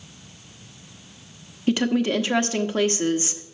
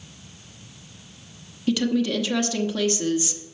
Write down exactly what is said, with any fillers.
He took me to interesting places.